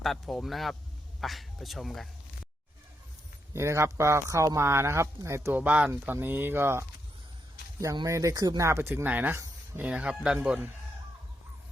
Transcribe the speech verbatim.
ตัดผมนะครับไปไปชมกันนี่นะครับก็เข้ามานะครับในตัวบ้านตอนนี้ก็ยังไม่ได้คืบหน้าไปถึงไหนนะนี่นะครับด้านบน